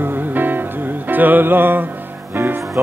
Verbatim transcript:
Du talar